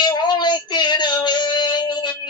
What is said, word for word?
உன்னை தேடுவேன்.